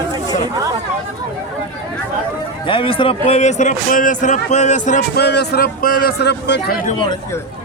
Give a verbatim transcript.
या वीस रुपये वीस रुपये वीस रुपये वीस रुपये वीस रुपये वीस रुपये खाली